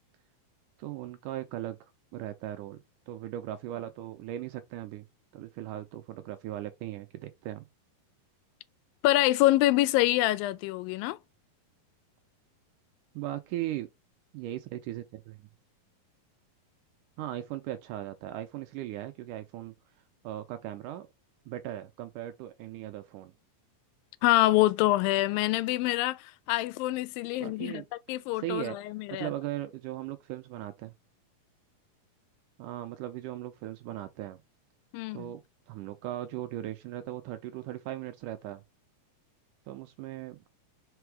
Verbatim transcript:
तो उनका एक अलग रहता है रोल। तो वीडियोग्राफी वाला तो ले नहीं सकते हैं अभी, तो अभी फिलहाल तो फोटोग्राफी वाले पे ही है कि देखते हैं हम। पर आईफोन पे भी सही आ जाती होगी ना? बाकी यही सारी चीज़ें चल रही हैं। हाँ, आईफोन पे अच्छा आ जाता है। आईफोन इसलिए लिया है क्योंकि आईफोन का कैमरा बेटर है compare to any other phone. हाँ वो तो है, मैंने भी मेरा आईफोन इसीलिए बाकी लिया था कि सही फोटोज है। आए मेरे मतलब अच्छे। अगर जो हम लोग फिल्म्स बनाते हैं, हाँ मतलब अभी जो हम लोग फिल्म्स बनाते हैं, हम्म। तो हम लोग का जो ड्यूरेशन रहता है वो thirty two thirty five minutes रहता है। तो हम उसमें